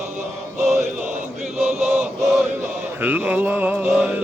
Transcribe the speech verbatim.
La la la la la.